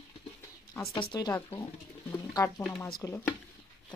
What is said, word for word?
আস্তে আস্তেই রাখবো, কাটবো না মাছগুলো।